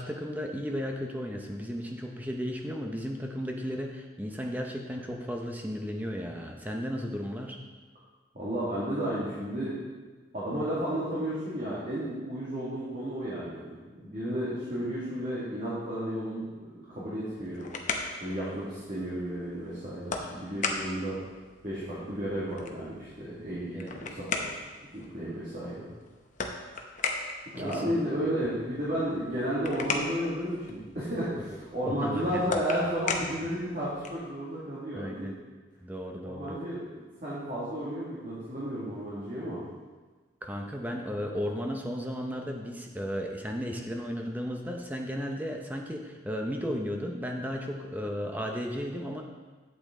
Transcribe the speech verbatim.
takımda iyi veya kötü oynasın. Bizim için çok bir şey değişmiyor ama bizim takımdakilere insan gerçekten çok fazla sinirleniyor ya. Sende nasıl durumlar? Vallahi bende de aynı şimdi. Adama laf anlatamıyorsun ya. En uyuz olduğum konu o yani. Birine söylüyorsun ve inan kadar yolunu kabul etmiyor. Bunu yapmak istemiyor vesaire. Biliyorsun da beş farklı görev var yani işte eğitim, satış, yükleyi vesaire. Kesinlikle öyle. Bir de ben genelde ormanda oynadığım için ormancılar da her zaman birbirini tartışmak zorunda kalıyor. Evet. Doğru doğru. Bence sen fazla oynuyor muydun? Hatırlamıyorum ormancıyı ama. Kanka ben e, ormana son zamanlarda biz e, seninle eskiden oynadığımızda sen genelde sanki e, mid oynuyordun. Ben daha çok e, A D C'ydim ama